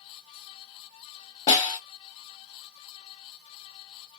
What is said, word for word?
(no speech)